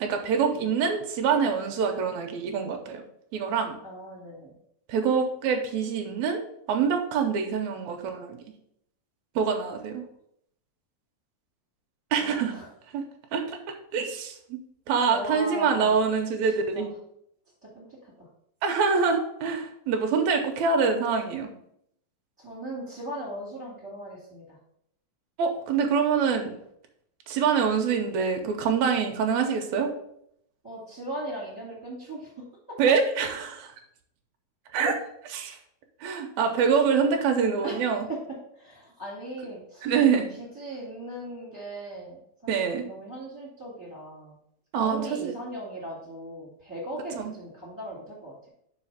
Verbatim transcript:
그러니까 백억 있는 집안의 원수와 결혼하기 이건 것 같아요. 이거랑 아, 네. 백억의 빚이 있는 완벽한 내 이상형과 결혼하기. 뭐가 나으세요? 다 탄식만 나오는 주제들이. 어, 진짜 끔찍하다. 근데 뭐 선택을 꼭 해야 되는 상황이에요. 저는 집안의 원수랑 결혼하겠습니다. 어? 근데 그러면은 집안의 원수인데 그 감당이 가능하시겠어요? 어, 집안이랑 인연을 끊죠. 왜? 아, 백억을 선택하시는 거군요. 아니, 네. 빚이 있는 게 사실 네. 너무 현실적이라 아, 아무리 사실 이상형이라도 백억의 그쵸. 빚은 감당을 못할 것 같아요.